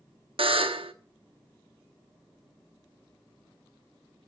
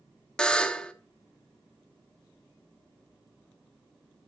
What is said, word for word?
(no speech)